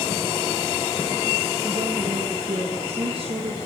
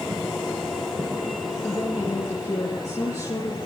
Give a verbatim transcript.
Dans les